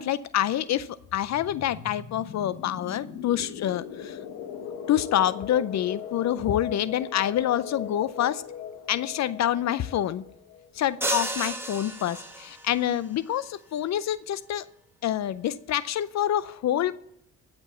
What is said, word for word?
Like I, if I have that type of uh, power to sh- uh, to stop the day for a whole day, then I will also go first and shut down my phone, shut off my phone first. And uh, because phone is a- just a uh, distraction for a whole